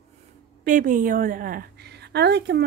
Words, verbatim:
Baby Yoda. I like him